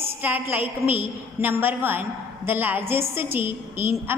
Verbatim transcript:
Let's start like me. Number one, the largest city in